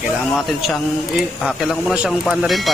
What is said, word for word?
Kailangan natin siyang, eh, ah, kailangan mo na siyang pan na rin.